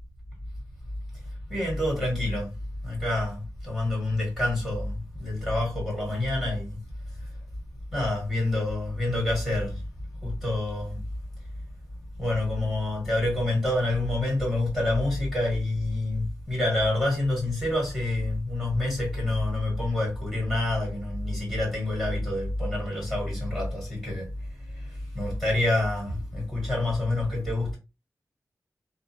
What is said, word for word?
Bien, todo tranquilo. Acá tomándome un descanso del trabajo por la mañana y nada, viendo, viendo qué hacer. Justo, bueno, como te habré comentado en algún momento, me gusta la música y mira, la verdad, siendo sincero, hace unos meses que no, no me pongo a descubrir nada, que no, ni siquiera tengo el hábito de ponerme los auris un rato, así que me gustaría escuchar más o menos qué te gusta.